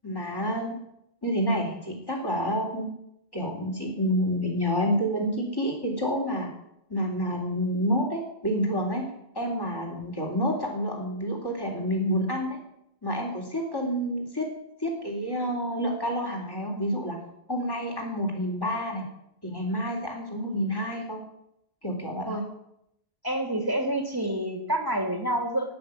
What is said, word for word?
Mà như thế này thì chị chắc là, kiểu, chị, ừm, phải nhờ em tư vấn kỹ kỹ cái chỗ mà mà mà nốt ấy. Bình thường ấy, em mà, kiểu, nốt trọng lượng, ví dụ cơ thể mà mình muốn ăn ấy, mà em có siết cân siết siết cái, ơ, lượng calo hàng ngày không? Ví dụ là hôm nay ăn một nghìn ba trăm này, thì ngày mai sẽ ăn xuống một nghìn hai trăm không? Kiểu kiểu vậy. Ờ, em thì sẽ duy trì các ngày với nhau giữa